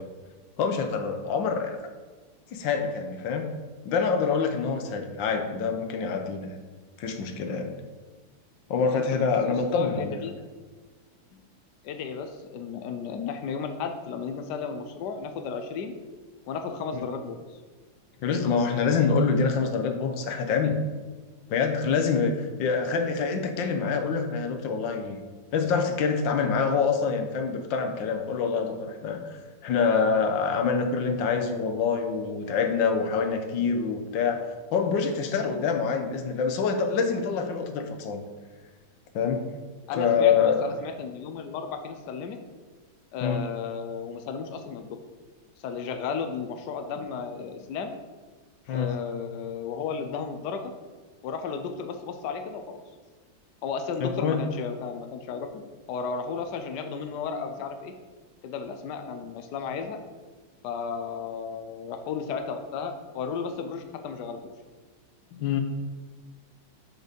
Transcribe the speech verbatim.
هو مش هيقرر، عمر مثالي يعني، فاهم؟ ده انا اقدر اقول لك ان هو مثالي عادي، ده ممكن يعدينا يعني، مفيش مشكله يعني. عمر فتحي ده انا بس هو مطمن ادعي، يعني. ادعي بس ان ان ان احنا يوم الاحد لما نيجي نسلم المشروع ناخد ال عشرين وناخد خمس درجات بونص. لسه، ما هو احنا لازم نقول له ادينا خمس درجات بونص، احنا تعبنا بجد. لازم ي- خلي خلي انت اتكلم معاه، قول له احنا يا دكتور والله لازم تعرف تتكلم تتعامل معاه، هو اصلا يعني فاهم بيقتنع بالكلام. قول له والله يا دكتور احنا احنا عملنا كل اللي انت عايزه والله، وتعبنا وحاولنا كتير وبتاع. هو البروجكت هيشتغل قدامه عادي باذن الله، بس هو يط- لازم يطلع فيه نقطه الفطسان، فاهم؟ ف انا سمعت بس انا سمعت ان يوم الاربع في ناس سلمت مم. آه وما سلموش اصلا الدكتور، سل- شغلوا المشروع قدام اسلام مم. آه وهو اللي اداهم الدرجه، وراحوا للدكتور بس بص عليه كده وخلاص. هو اصلا طب الدكتور ما كانش كويس. كان- ما كانش هيروح له، هو راحوا له اصلا عشان ياخدوا منه ورقه مش عارف ايه كده بالاسماء كان اسلام عايزها. فراحوا له ساعتها وقتها وروا له بس البروجكت حتى ما شغلتوش. مم.